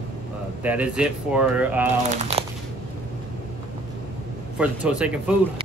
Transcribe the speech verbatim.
uh, that is it for um, for the Tosekan food.